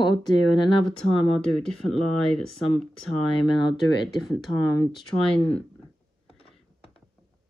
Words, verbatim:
What I'll do, and another time I'll do a different live at some time, and I'll do it at a different time to try and